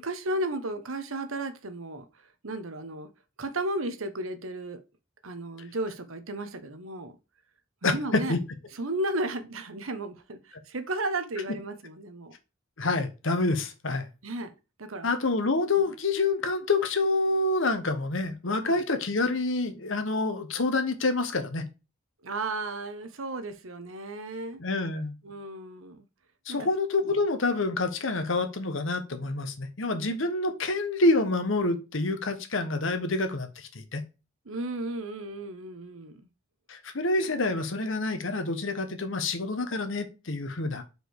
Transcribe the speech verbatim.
昔はね、ほんと会社働いてても、なんだろう、あの、肩揉みしてくれてる、あの、上司とかいてましたけども、ま、今ね、そんなのやったらね、もう、セクハラだって言われますもんね、もう。はい、ダメです。はい。ね、だからあと、労働基準監督署なんかもね、若い人は気軽に、あの、相談に行っちゃいますからね。ああ、そうですよね。ええ。うーん。なんかそこのところも多分価値観が変わったのかなって思いますね。要は自分の権利を守るっていう価値観がだいぶでかくなってきていて。うんうんうんうんうんうん。古い世代はそれがないから、どちらかというと、ま、仕事だからねっていう風な